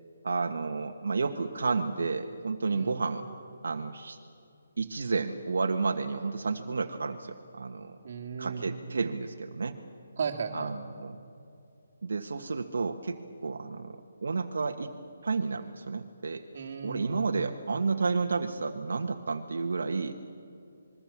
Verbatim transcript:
あの、ま、よく噛んで、ほんとにごうん。飯、あの、ひ一膳終わるまでにほんとさんじゅっぷんぐらいかかるんすよ。あの、うかーん。けてるんですけどね。はいはいはい。あの、で、そうすると、結構あの、お腹いっぱいになるんですよね。で、う俺ーん。今まであんな大量に食べてたの何だったんっていうぐらい